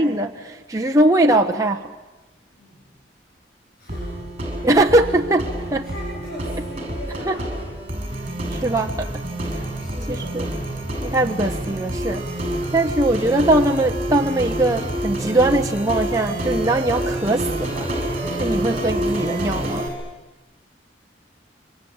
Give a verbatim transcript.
定的，只是说味道不太好。是吧？其实太不可思议了，是。但是我觉得到那么到那么一个很极端的情况下，就是当你要渴死了，那你会喝你自己的尿吗？